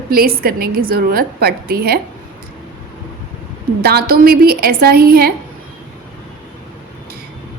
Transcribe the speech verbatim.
Place करने की ज़रूरत पड़ती है। दांतों में भी ऐसा ही है।